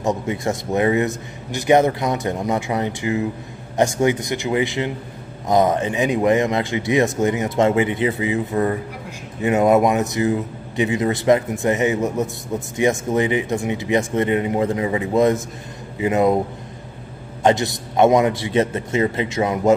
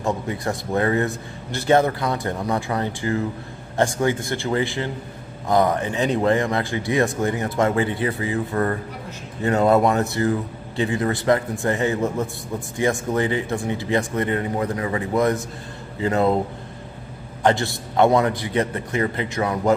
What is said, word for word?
publicly accessible areas and just gather content. I'm not trying to escalate the situation uh, in any way. I'm actually de-escalating. That's why I waited here for you. For you know, I wanted to give you the respect and say, hey, let, let's let's de-escalate it. It doesn't need to be escalated any more than it already was. You know, I just I wanted to get the clear picture on what